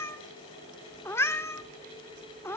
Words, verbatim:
(no speech)